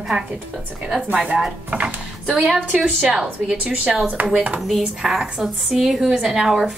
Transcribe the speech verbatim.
package. That's okay, that's my bad. So we have two shells. We get two shells with these packs. Let's see who is in our